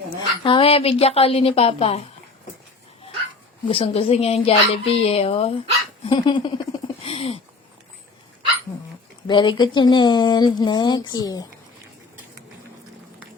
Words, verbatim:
Mamaya, bigyan ka ulit ni Papa. Gustong-gusto niya yung Jollibee eh, oh. Very good, Chanel. Next.